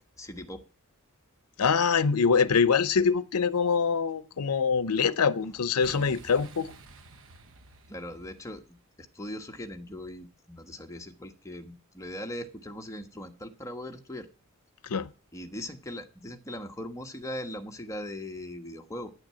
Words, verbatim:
City Pop. Ah, igual- pero igual City Pop tiene como, como letra, pues, entonces eso me distrae un poco. Claro, de hecho, estudios sugieren, yo y no te sabría decir cuál, que lo ideal es escuchar música instrumental para poder estudiar. Claro. Y dicen que la, dicen que la mejor música es la música de videojuegos.